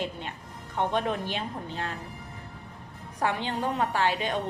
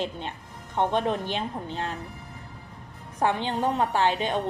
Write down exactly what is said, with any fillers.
เนี่ยเขาก็โดนแย่งผลงานซ้ำยังต้องมาตายด้วยอาวุธ